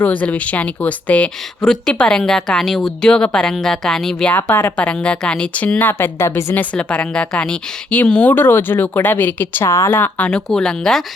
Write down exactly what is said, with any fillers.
రోజుల విషయానికి వస్తే వృత్తిపరంగా కానీ ఉద్యోగపరంగా కానీ వ్యాపార పరంగా కానీ చిన్న పెద్ద బిజినెస్ల పరంగా కానీ ఈ మూడు రోజులు కూడా వీరికి చాలా అనుకూలంగా